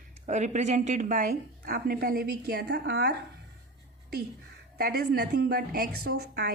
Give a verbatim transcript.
represented by, आपने पहले भी किया था, R T, that is nothing but x of I